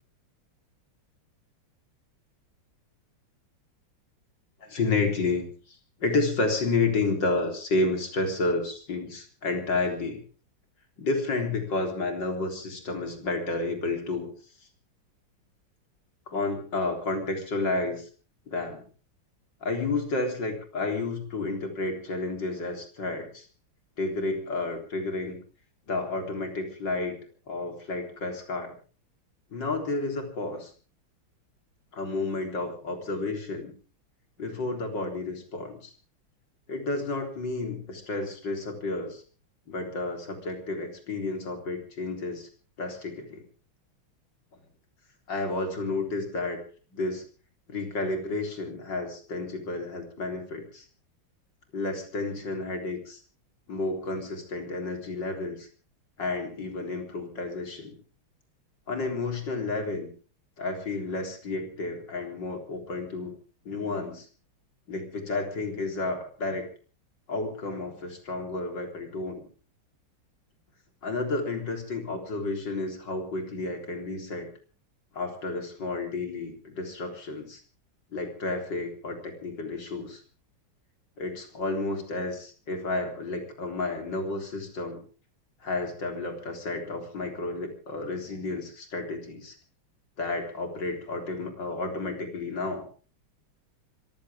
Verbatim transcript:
Definitely. It is fascinating the same stressors feels entirely different because my nervous system is better able to con uh, contextualize them. I used as like I used to interpret challenges as threats, triggering, uh, triggering the automatic flight or flight cascade. Now there is a pause, a moment of observation before the body responds. It does not mean stress disappears, but the subjective experience of it changes drastically. I have also noticed that this recalibration has tangible health benefits. Less tension, headaches, more consistent energy levels, and even improved digestion. On an emotional level, I feel less reactive and more open to nuance, like which I think is a direct outcome of a stronger vocal tone. Another interesting observation is how quickly I can reset after a small daily disruptions like traffic or technical issues. It's almost as if I like uh, my nervous system has developed a set of micro re- uh, resilience strategies that operate autom- uh, automatically now.